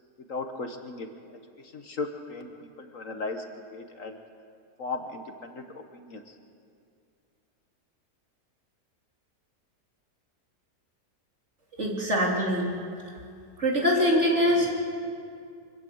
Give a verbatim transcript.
without questioning it. Education should train people to analyze, debate, and form independent opinions. Exactly. Critical thinking is